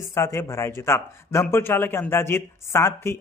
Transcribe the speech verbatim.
સાથે ભરાઈ જતા ડમ્પર ચાલકે અંદાજિત સાત થી